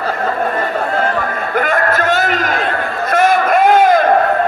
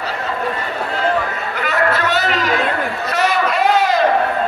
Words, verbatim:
Lakshman